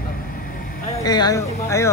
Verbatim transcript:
Eh, ayo, ayo.